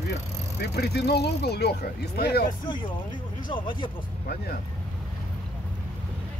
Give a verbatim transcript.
Вверх. Ты притянул угол, Леха, и стоял. Нет, я все, он лежал в воде просто. Понятно.